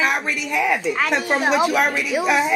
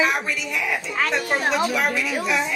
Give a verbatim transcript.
I already have it. From what you already got.